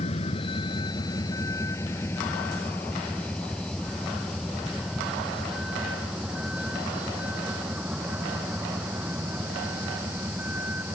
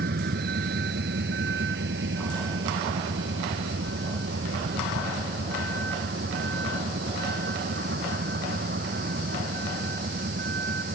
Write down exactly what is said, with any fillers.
(no speech)